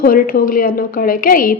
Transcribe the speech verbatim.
ಹೊರಟು ಹೋಗಲಿ ಅನ್ನೋ ಕಾರಣಕ್ಕೆ ಈ